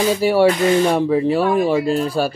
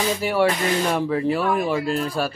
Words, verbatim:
Ano ito yung order number nyo? Yung order nyo sa atin?